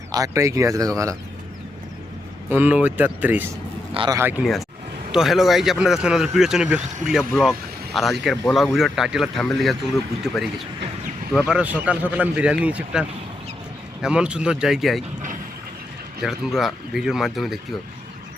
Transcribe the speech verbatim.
আরেকটাই কিনে আছে দেখো ভালো উননব্বই তেত্রিশ আরও হাই কিনে আছে। তো হ্যালো গাইজ, আপনাদের সাথে আমাদের প্রিয় চ্যানেল বৃহস্পতিপুরিয়া ব্লগ। আর আজকের ব্লগ ভিডিওর টাইটেল আর থাম্বনেল দেখে তোমরা বুঝতে পারি গেছো। তো ব্যাপারে সকাল সকাল আমি বিরিয়ানি নিয়েছি একটা এমন সুন্দর জায়গায় যেটা তোমরা ভিডিওর মাধ্যমে দেখতে পাবে।